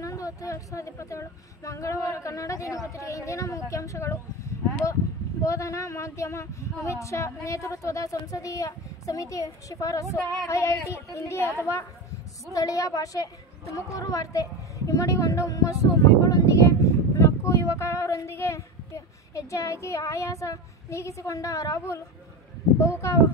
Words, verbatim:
ಹನ್ನೊಂದು ಹತ್ತು ಎರಡು ಸಾವಿರದ ಇಪ್ಪತ್ತೇಳು ಮಂಗಳವಾರ ಕನ್ನಡ ದಿನಪತ್ರಿಕೆ ಇಂದಿನ ಮುಖ್ಯಾಂಶಗಳು. ಬೋಧನಾ ಮಾಧ್ಯಮ ಅಮಿತ್ ಶಾ ನೇತೃತ್ವದ ಸಂಸದೀಯ ಸಮಿತಿ ಶಿಫಾರಸು. ಐಐಟಿ ಹಿಂದಿ ಅಥವಾ ಸ್ಥಳೀಯ ಭಾಷೆ. ತುಮಕೂರು ವಾರ್ತೆ. ಇಮ್ಮಡಿಗೊಂಡ ಹುಮ್ಮಸ್ಸು ಮಕ್ಕಳೊಂದಿಗೆ ನಕ್ಕು ಯುವಕರೊಂದಿಗೆ ಹೆಜ್ಜೆ ಹಾಕಿ ಆಯಾಸ ನೀಗಿಸಿಕೊಂಡ ರಾಹುಲ್ ಬಹುಕ